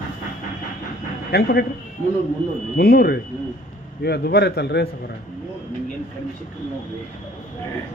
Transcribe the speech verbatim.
ಹೆಂಗೆ ಪ್ಯಾಕೆಟ್ ರೀ? ಮುನ್ನೂರು ಮುನ್ನೂರು ಮುನ್ನೂರು ರೀ. ಇವಾಗ ದುಬಾರಿ ಐತಲ್ಲ ರೀ ಸಫರ. ನಿಮ್ಗೇನು ಕಡಿಮೆ ಸಿಕ್ಕರು ನೋಡಿರಿ.